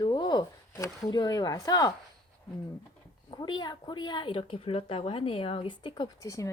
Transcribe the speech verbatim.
또 고려에 와서 음, 코리아 코리아 이렇게 불렀다고 하네요. 여기 스티커 붙이시면